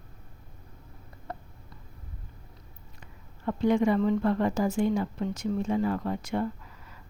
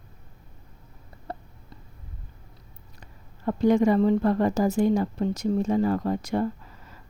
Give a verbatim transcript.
आपल्या ग्रामीण भागात आजही नागपंचमीला नागाच्या